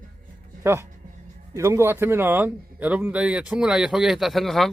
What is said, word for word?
자, 이 정도 같으면은 여러분들에게 충분하게 소개했다 생각하고